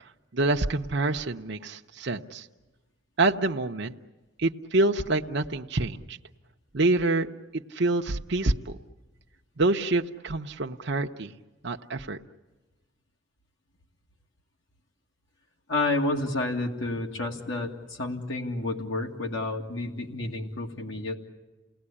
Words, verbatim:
The less comparison makes sense. At the moment, it feels like nothing changed. Later, it feels peaceful. Those shift comes from clarity, not effort. I once decided to trust that something would work without need- needing proof immediately.